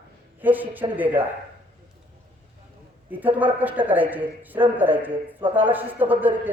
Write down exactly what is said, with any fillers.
हे शिक्षण वेगळं आहे. इथं तुम्हाला कष्ट करायचे, श्रम करायचे, स्वतःला शिस्तबद्ध रीतीने